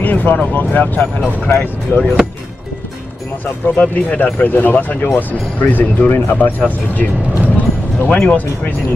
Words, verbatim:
In front of us, we have Chapel of Christ Glorious King. You must have probably heard that President Obasanjo was in prison during Abacha's regime. So when he was in prison in